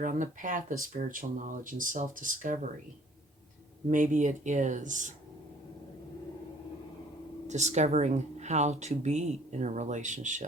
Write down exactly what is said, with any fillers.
on the path of spiritual knowledge and self-discovery. Maybe it is discovering how to be in a relationship.